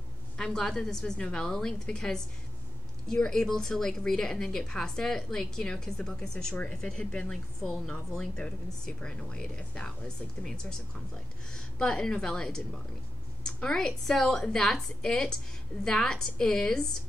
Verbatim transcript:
I'm glad that this was novella length, because you were able to like read it and then get past it, like, you know, because the book is so short. If it had been like full novel length, I would have been super annoyed if that was like the main source of conflict. But in a novella, it didn't bother me. All right, so that's it. That is